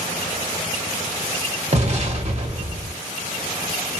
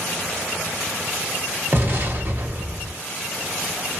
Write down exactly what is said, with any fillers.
(no speech)